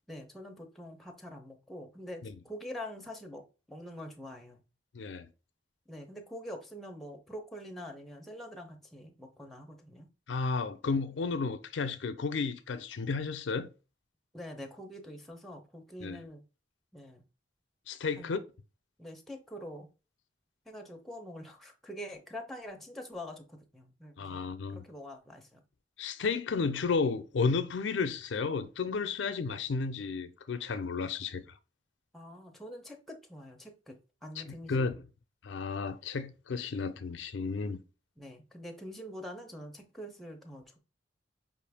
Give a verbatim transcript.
네, 저는 보통 밥 잘 안 먹고, 근데 네. 고기랑 사실 먹, 먹는 걸 좋아해요. 예. 네, 근데 고기 없으면 뭐 브로콜리나 아니면 샐러드랑 같이 먹거나 하거든요. 아, 그럼 오늘은 어떻게 하실 거예요? 고기까지 준비하셨어요? 네, 네, 고기도 있어서 네. 고기는 네, 한, 스테이크? 네, 스테이크로 해가지고 구워 먹으려고. 그게 그라탕이랑 진짜 조화가 좋거든요. 이렇게 아, 그렇게 먹어야 맛있어요. 스테이크는 주로 어느 부위를 쓰세요? 어떤 걸 써야지 맛있는지 그걸 잘 몰라서 제가. 아, 저는 채끝 좋아해요. 채끝 아니면 등심. 채끝. 아, 채끝이나 등심. 네, 근데 등심보다는 저는 채끝을 더 좋,